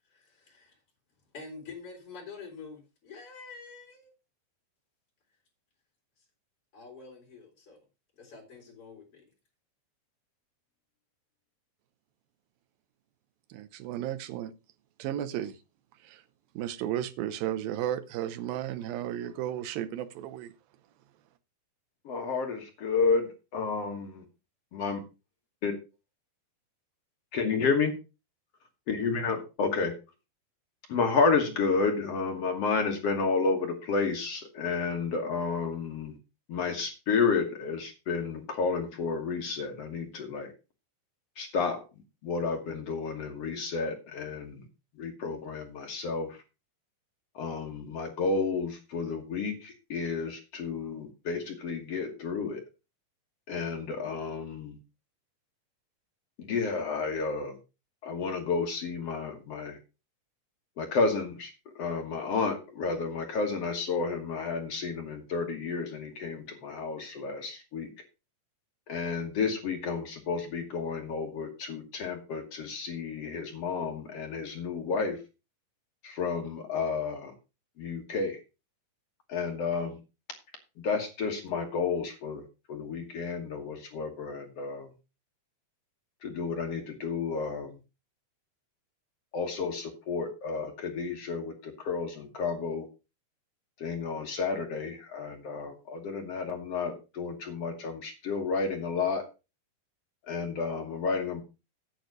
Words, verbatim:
And getting ready for my daughter's move. Yay! All well and healed. So that's how things are going with me. Excellent, excellent. Timothy, Mister Whispers, how's your heart? How's your mind? How are your goals shaping up for the week? My heart is good. Um, my it. Can you hear me? Can you hear me now? Okay. My heart is good. Um, my mind has been all over the place, and um, my spirit has been calling for a reset. I need to like stop what I've been doing and reset and reprogram myself. Um, my goals for the week is to basically get through it. And um, yeah, I uh, I want to go see my my my cousin, uh, my aunt rather. My cousin, I saw him. I hadn't seen him in thirty years, and he came to my house last week. And this week I'm supposed to be going over to Tampa to see his mom and his new wife from uh, U K. And um, that's just my goals for, for the weekend or whatsoever, and uh, to do what I need to do. Um, also support uh, Khadijah with the Curls and Combo thing on Saturday. And uh, other than that, I'm not doing too much. I'm still writing a lot, and um, I'm writing